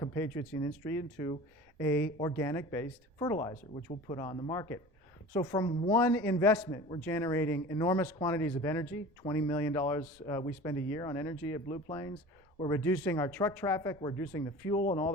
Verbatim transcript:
compatriots in the industry into a organic-based fertilizer, which we'll put on the market. So from one investment, we're generating enormous quantities of energy, twenty million dollars uh, we spend a year on energy at Blue Plains. We're reducing our truck traffic, we're reducing the fuel and all